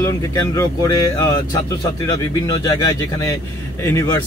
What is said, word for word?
আন্দোলনকে কেন্দ্র করে ছাত্রছাত্রীরা বিভিন্ন জায়গায় যেখানে ইউনিভার্সিটি